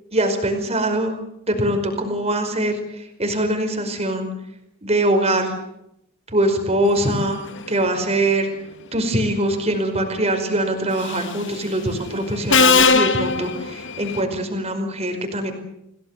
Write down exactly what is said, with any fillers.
¿Y has pensado de pronto cómo va a ser esa organización de hogar? Tu esposa, ¿qué va a hacer? Tus hijos, ¿quién los va a criar? Si van a trabajar juntos, si los dos son profesionales, y de pronto encuentres una mujer que también